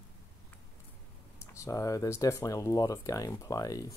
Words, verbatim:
So there's definitely a lot of gameplay